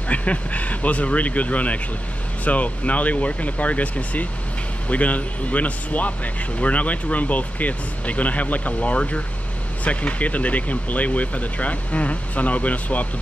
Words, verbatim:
It was a really good run actually. So now they work on the car, you guys can see. We're gonna we're gonna swap actually. We're not going to run both kits. They're gonna have like a larger second kit and that they can play with at the track. Mm-hmm. So now we're gonna swap to